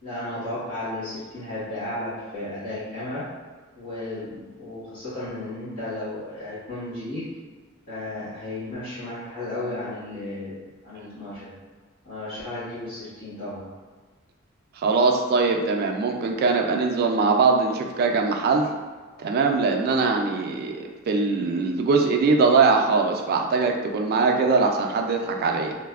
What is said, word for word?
لا أنا أتوقع السيفتين هيبقى أعلى في أداء الكاميرا، و- وخاصة إن أنت لو هيكون جديد فهيمشي معاك الحال أوي عن ال عن ال اتناشر. أنا أرشح لك تجيب السيفتين طبعا. خلاص طيب تمام، ممكن كان نبقى ننزل مع بعض نشوف كذا محل. تمام، لان انا يعني في الجزء دي ده ضايع خالص، فاحتاجك تكون معايا كده لحسن حد يضحك عليا.